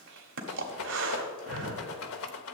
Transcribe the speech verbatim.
(no speech)